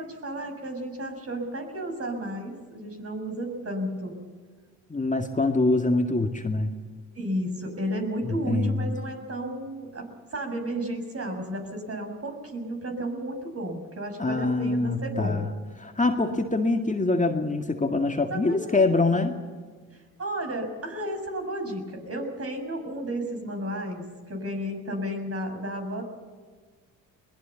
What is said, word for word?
Vou te falar que a gente achou que até que usar mais, a gente não usa tanto. Mas quando usa é muito útil, né? Isso, ele é muito útil, mas Entendo. não é tão, ah, sabe, emergencial. Você dá para você esperar um pouquinho para ter um muito bom, porque eu acho que vale a pena Ah, ser bom. tá. Ah, porque também aqueles vagabundinhos que você compra na shopping, eles quebram, Exatamente. né? Olha, ah, essa é uma boa dica. Eu tenho um desses manuais que eu ganhei também da, da avó